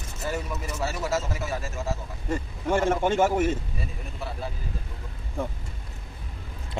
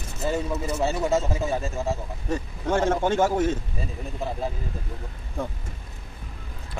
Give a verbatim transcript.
Eh, yung magbiro, ano ba taso kanito ya, dito taso ka. Eh, ano ka nakapanig ako eh. Eh, ganito para lagi dito. No.